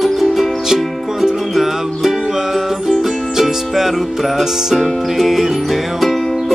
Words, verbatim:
Te encontro na lua, te espero pra sempre, meu